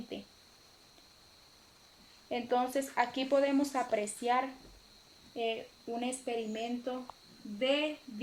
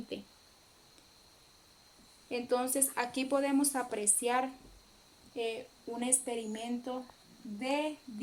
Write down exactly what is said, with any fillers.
Entonces aquí podemos apreciar eh, un experimento de